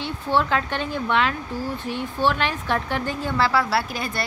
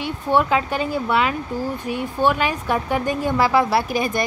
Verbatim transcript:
three four cut करेंगे, one two three four lines cut कर देंगे, हमारे पास बाकी रह जाएगा